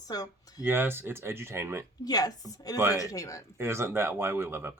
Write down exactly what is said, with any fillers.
So yes, it's edutainment. Yes, it is edutainment. Isn't that why we love Epcot?